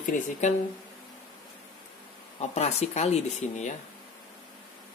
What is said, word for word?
definisikan operasi kali di sini ya.